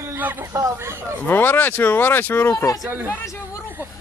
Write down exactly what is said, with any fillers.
Выворачивай, выворачивай руку. Выворачивай руку.